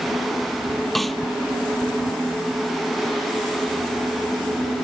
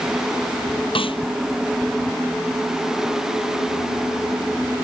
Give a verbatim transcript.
(no speech)